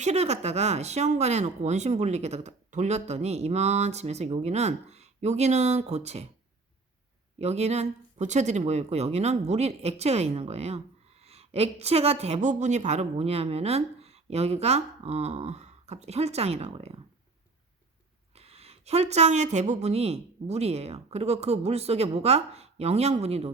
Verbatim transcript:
P를 갖다가 시험관에 놓고 원심 분리기에다가 돌렸더니 이만큼에서 여기는 여기는 고체, 여기는 고체들이 모여있고 여기는 물이 액체가 있는 거예요. 액체가 대부분이 바로 뭐냐면은 여기가 어, 혈장이라고 그래요. 혈장의 대부분이 물이에요. 그리고 그 물 속에 뭐가 영양분이 녹